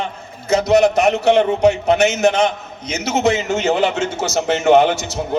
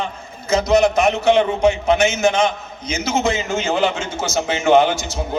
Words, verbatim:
గద్వాల తాలూకాల రూపాయి పని అయిందనా, ఎందుకు పోయిండు, ఎవరి అభివృద్ధి కోసం పోయిండు ఆలోచించుకొని